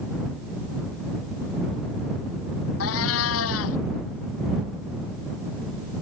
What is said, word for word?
Ah.